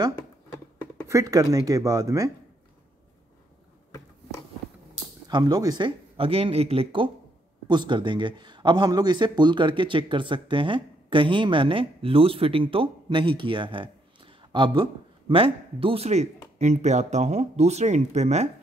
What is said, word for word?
Fit करने के बाद में हम लोग इसे अगेन एक लेग को पुश कर देंगे। अब हम लोग इसे पुल करके चेक कर सकते हैं कहीं मैंने लूज फिटिंग तो नहीं किया है। अब मैं दूसरे इंड पे आता हूं। दूसरे इंड पे मैं